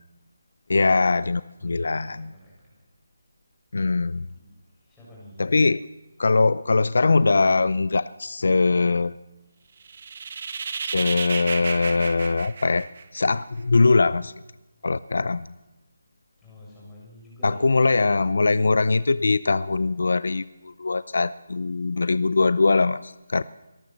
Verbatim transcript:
Ya, di nomor sembilan. Hmm. Siapa nih? Tapi kalau kalau sekarang udah nggak se se apa ya? Seaktif dulu lah Mas gitu. Kalau sekarang Oh, sama ini juga aku ya. mulai ya mulai ngurangi itu di tahun dua dua ribu dua puluh satu dua ribu dua puluh dua lah Mas. Karena